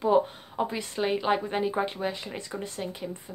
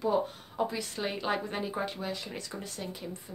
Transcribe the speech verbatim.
but obviously, like with any graduation, it's going to sink in for